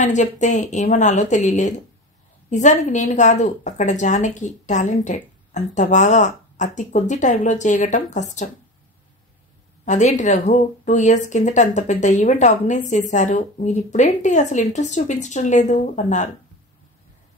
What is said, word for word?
అని చెప్తే ఏమనాలో తెలియలేదు. నిజానికి నేను కాదు, అక్కడ జానకి టాలెంటెడ్. అంత బాగా అతి కొద్ది టైంలో చేయగటం కష్టం. అదేంటి రఘు, టూ ఇయర్స్ కిందట అంత పెద్ద ఈవెంట్ ఆర్గనైజ్ చేశారు, మీరు ఇప్పుడేంటి అసలు ఇంట్రెస్ట్ చూపించడం లేదు అన్నారు.